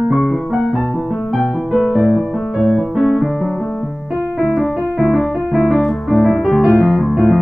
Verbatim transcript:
(no speech)